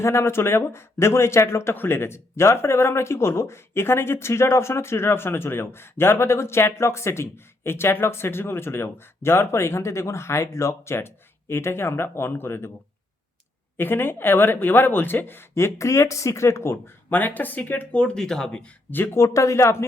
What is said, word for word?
এখানে আমরা চলে যাব, দেখুন এই চ্যাট লকটা খুলে গেছে। যাওয়ার পর এবার আমরা কি করব, এখানে যে three dot option three dot অপশনে চলে যাব। যাওয়ার পর দেখুন চ্যাট লক সেটিং, এই চ্যাট লক সেটিং উপরে চলে যাব। যাওয়ার পর এখান থেকে দেখুন হাইড লক চ্যাট, এটাকে আমরা অন করে দেব। এখানে এবারে এবারে বলছে যে ক্রিয়েট সিক্রেট কোড, মানে একটা সিক্রেট কোড দিতে হবে, যে কোডটা দিলে আপনি